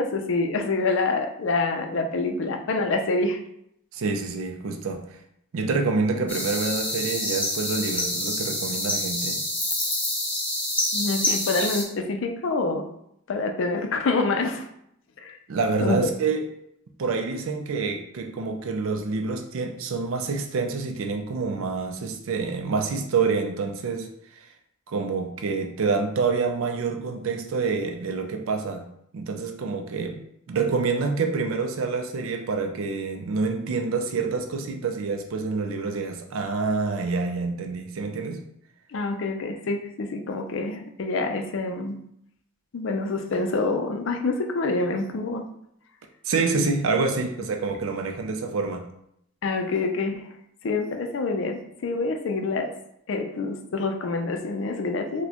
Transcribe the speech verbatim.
Eso sí, así veo la, la, la película, bueno, la serie. Sí, sí, sí, justo. Yo te recomiendo que primero veas la serie y ya después los libros, es lo que recomienda la gente. Así, ¿por algo en específico o para tener como más? La verdad es que por ahí dicen que, que como que los libros tien- son más extensos y tienen como más, este, más historia, entonces como que te dan todavía mayor contexto de, de lo que pasa. Entonces como que recomiendan que primero sea la serie para que no entiendas ciertas cositas y ya después en los libros digas, ah, ya, ya entendí. ¿Sí me entiendes? Ah, ok, ok, sí, sí, sí, como que ella ese, mm, bueno, suspenso, ay, no sé cómo le llaman, como, Sí, sí, sí, algo así. O sea, como que lo manejan de esa forma. ah, ok, ok, sí, me parece muy bien, sí, voy a seguir las, eh, tus, tus recomendaciones, gracias.